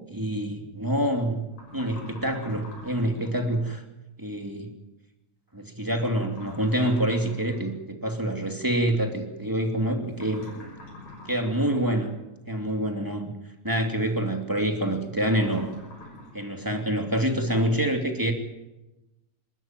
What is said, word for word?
y no un espectáculo, es un espectáculo. Y así que ya cuando nos juntemos por ahí, si querés, te, te paso la receta, te, te digo ahí cómo es, que queda muy bueno, queda muy bueno, no, nada que ver con la, por ahí con lo que te dan en los, en los, en los carritos sangucheros, ¿viste? Que